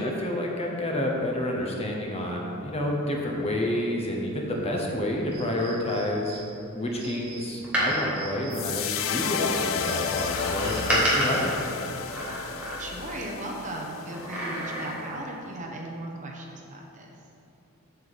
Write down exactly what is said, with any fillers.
I feel like I've got a better understanding on, you know, different ways and even the best way to prioritize which games I want to play when I do get on the mobile phone. So thanks for that. Sure, you're welcome. Feel free to reach back out if you have any more questions about this.